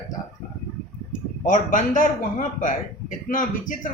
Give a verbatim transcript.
था। और बंदर वहाँ पर इतना विचित्र